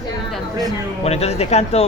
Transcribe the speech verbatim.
Bueno, entonces te canto